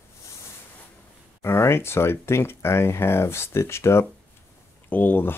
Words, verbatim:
Alright, so I think I have stitched up all of the